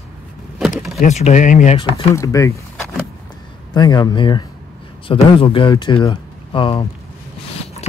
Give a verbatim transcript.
Yesterday, Amy actually cooked a big thing of them here. So those will go to the um,